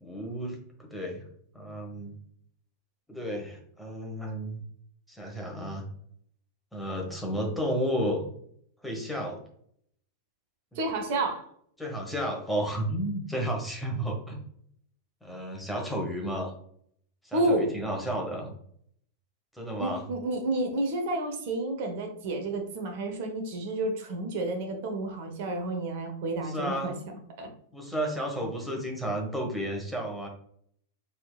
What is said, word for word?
无不对，嗯，不对，嗯，想想啊，呃，什么动物会笑？最好笑。最好笑哦，最好笑。呃，小丑鱼吗？小丑鱼不，挺好笑的，真的吗？你你你你你是在用谐音梗在解这个字吗？还是说你只是就是纯觉得那个动物好笑，然后你来回不答是啊，这个好笑？不是啊，小丑不是经常逗别人笑吗？